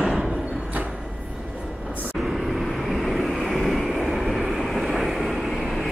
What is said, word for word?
(no speech)